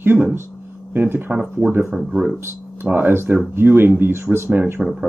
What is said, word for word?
humans into kind of four different groups uh, as they're viewing these risk management approaches.